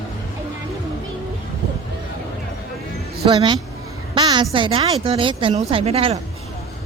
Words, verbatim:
ไอ้งานที่มันวิ่งสวยไหมป้าใส่ได้ตัวเล็กแต่หนูใส่ไม่ได้หรอก